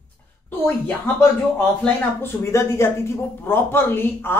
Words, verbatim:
तो यहां पर जो ऑफलाइन आपको सुविधा दी जाती थी वो प्रॉपरली